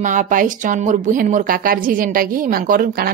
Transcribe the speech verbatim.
माँ पाइस चन मोर बुहेन मोर काकार झी जेनटा की मांकर काना